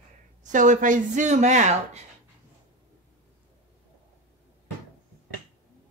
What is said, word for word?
So if I zoom out,